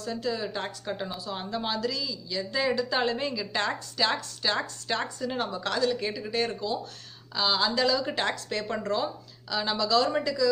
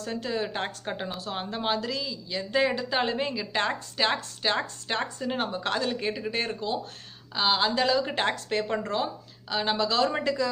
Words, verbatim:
percent tax கட்டணும். So அந்த மாதிரி எதை எடுத்தாலுமே இங்கே டேக்ஸ் டேக்ஸ் டேக்ஸ் டேக்ஸ்ன்னு நம்ம காதில் கேட்டுக்கிட்டே இருக்கோம். அந்த அளவுக்கு டேக்ஸ் பே பண்ணுறோம். நம்ம கவர்மெண்ட்டுக்கு